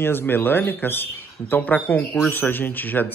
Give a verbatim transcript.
melânicas. Então, para concurso, a gente já